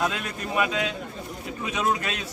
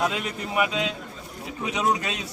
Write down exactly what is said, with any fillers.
હારેલી team માટે એટલું જરૂર કહીશ